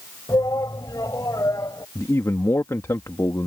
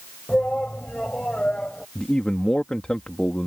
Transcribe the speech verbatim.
Be even more contemptible than